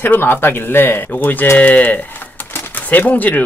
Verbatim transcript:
새로 나왔다길래 요거 이제 세 봉지를